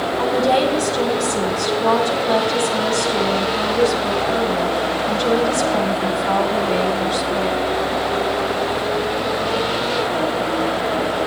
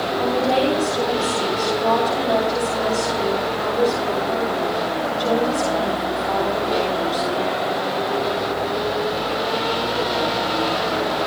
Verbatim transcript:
And the day the storm ceased, Walter left his high stool and climbed his book home, and joined his friend in the following day in their school.